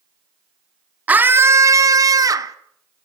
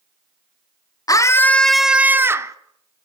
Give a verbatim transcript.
(no speech)